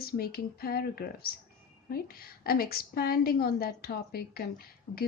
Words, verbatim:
making paragraphs, right? I'm expanding on that topic. I'm